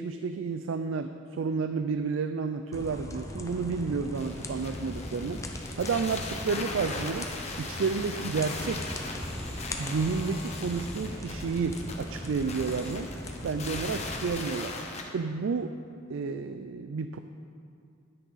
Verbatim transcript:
Geçmişteki insanlar sorunlarını birbirlerine anlatıyorlar diyorsun. Bunu bilmiyoruz anlatıp anlatmadıklarını. Hadi anlattıklarını karşılıyoruz. İçlerindeki gerçek, zihnindeki konuştuğu kişiyi açıklayabiliyorlar mı? Bence onları açıklayamıyorlar. İşte bu e, bir